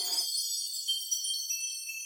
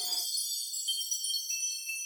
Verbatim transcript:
(no speech)